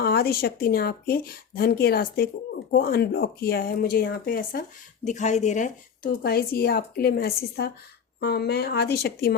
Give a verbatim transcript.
आदि शक्ति ने आपके धन के रास्ते को अनब्लॉक किया है, मुझे यहाँ पे ऐसा दिखाई दे रहा है। तो गाइस ये आपके लिए मैसेज था। आ, मैं आदि शक्ति